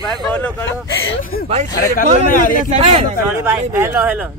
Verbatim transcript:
भाई बोलो करो भाई, अरे कर लो ना यार, भाई हेलो हेलो